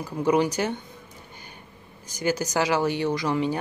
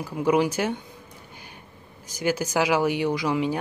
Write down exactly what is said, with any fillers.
в грунте. Света сажала ее уже у меня.